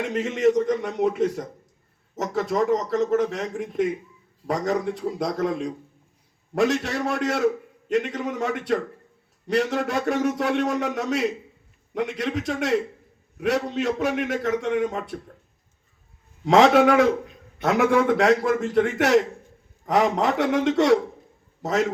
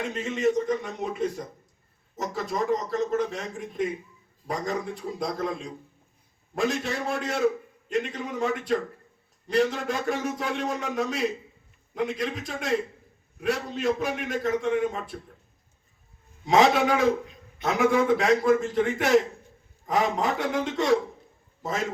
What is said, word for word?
మిగిలిన నియోజకవర్గాలు నమ్మి ఓట్లేశారు. ఒక్క చోట ఒక్కళ్ళు కూడా బ్యాంకు నుంచి బంగారం తెచ్చుకుని దాఖలాలు లేవు. మళ్ళీ జగన్మోహన్ రెడ్డి గారు ఎన్నికల ముందు మాట ఇచ్చాడు, మీ అందరూ డ్వాక్రా గ్రూప్ సోదరి వాళ్ళు నన్ను నమ్మి నన్ను గెలిపించండి, రేపు మీ అప్పులన్నీ నేను కడతానని మాట చెప్పాడు. మాట అన్నాడు, అన్న తర్వాత బ్యాంకు కూడా పిలిచి అడిగితే ఆ మాట అన్నందుకు మా ఆయన